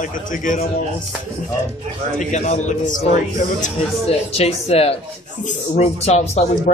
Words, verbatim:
Like it to get almost um, taken out of like the screen. Chase that, chase that rooftop stuff we